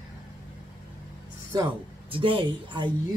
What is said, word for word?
So today I use